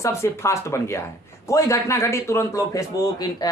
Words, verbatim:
सबसे फास्ट बन गया है। कोई घटना घटी तुरंत लोग फेसबुक